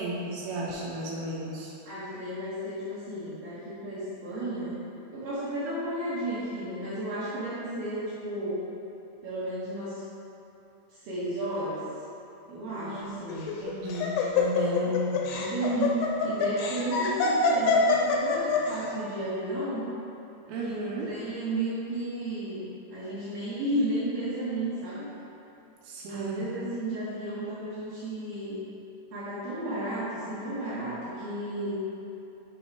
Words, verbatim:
Tempo você acha mais ou menos? Ah, que daí vai ser, tipo assim, daqui pra Espanha, eu posso até dar uma olhadinha aqui, né, mas eu acho que deve ser, tipo, pelo menos umas seis horas, eu acho, assim. Entendi. É um tempinho. E deve ser tranquilo, né, não é não é muito fácil ir de avião, que o Uhum. trem é meio que a gente nem nem pensa nisso, sabe. Às Sim. vezes, assim, de avião dá pra gente pagar tão barato, assim, tão barato que